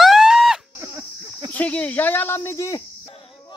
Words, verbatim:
Shigi, Yaya Lamiji.